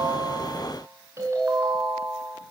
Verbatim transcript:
(no speech)